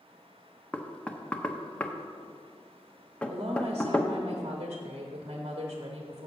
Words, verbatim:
Alone I celebrate my father's grave with my mother's wedding before